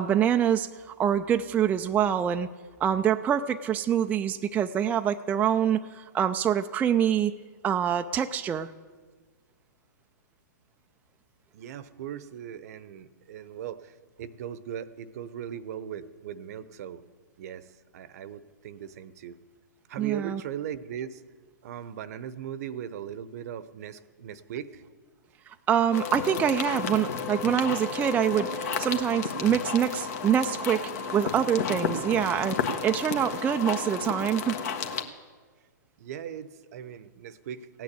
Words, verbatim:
Bananas are a good fruit as well, and um, they're perfect for smoothies because they have like their own um, sort of creamy uh, texture. Yeah, of course, uh, and and well, it goes good. It goes really well with with milk. So yes, I I would think the same too. Have you ever Yeah. tried like this um, banana smoothie with a little bit of Nes Nesquik? Um, I think I have. When, like when I was a kid, I would sometimes mix Nex- Nesquik with other things. Yeah, and it turned out good most of the time. Yeah, it's. I mean, Nesquik. I